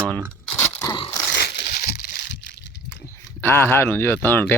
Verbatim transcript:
આ સારું જો ત્રણ